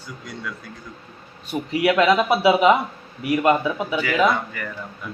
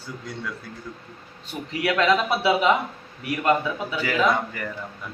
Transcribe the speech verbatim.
ਸੁਖਵਿੰਦਰ ਸਿੰਘ ਸੁੱਖੀ ਆ ਪਹਿਲਾਂ ਤਾਂ ਭੱਦਰ ਦਾ ਵੀਰ ਬਹਾਦਰ ਭੱਦਰ ਜਿਹੜਾ ਜੈ ਰਾਮ ਜੈ ਰਾਮ